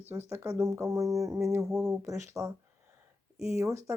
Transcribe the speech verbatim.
Ось така думка мені, мені в голову прийшла. І ось так